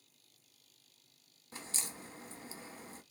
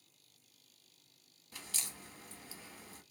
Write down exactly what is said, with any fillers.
(no speech)